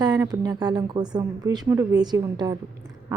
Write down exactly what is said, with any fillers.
ఉత్తరాయణ పుణ్యకాలం కోసం భీష్ముడు వేచి ఉంటాడు.